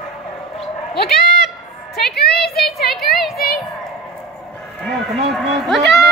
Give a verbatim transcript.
Look up! Take her easy, take her easy! Come on, come on, come on, come Look on! Up.